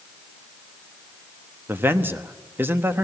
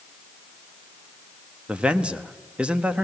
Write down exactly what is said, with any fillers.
The Venza, isn't that her